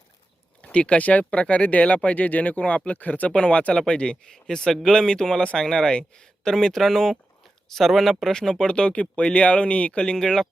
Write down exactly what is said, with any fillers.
ती कशा प्रकारे द्यायला पाहिजे जेणेकरून आपलं खर्च पण वाचायला पाहिजे, हे सगळं मी तुम्हाला सांगणार आहे. तर मित्रांनो, सर्वांना प्रश्न पडतो की पहिली आळवणी एकलिंगडला